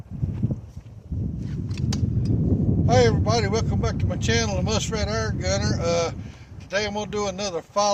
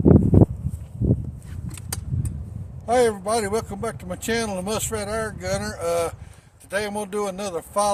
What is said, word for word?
Hi everybody, welcome back to my channel, the Muskrat Air Gunner. Uh, today I'm going to do another follow